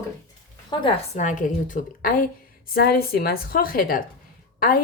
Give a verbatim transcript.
ხო გახსნა აგერ YouTube-ი. აი ზარის იმას ხო ხედავთ? აი